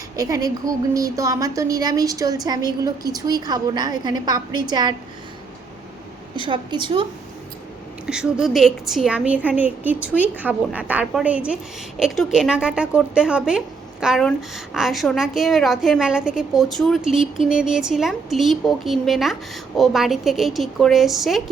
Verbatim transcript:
এখানে ঘুগনি। তো আমার তো নিরামিষ চলছে, আমি এগুলো কিছুই খাবো না। এখানে পাপড়ি চাট সব কিছু শুধু দেখছি, আমি এখানে কিছুই খাবো না। তারপরে এই যে একটু কেনাকাটা করতে হবে, কারণ সোনাকে রথের মেলা থেকে প্রচুর ক্লিপ কিনে দিয়েছিলাম। ক্লিপ ও কিনবে না, ও বাড়ি থেকেই ঠিক করে এসছে